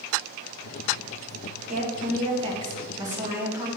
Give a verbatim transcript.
Get India Effects, Masaya